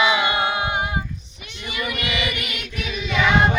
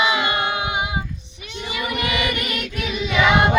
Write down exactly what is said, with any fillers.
शिवनेरीतील